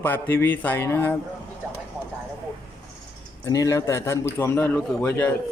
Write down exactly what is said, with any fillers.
ปรับทีวีใส่นะครับอันนี้แล้วแต่ท่านผู้ชมได้รู้สึกว่าจะ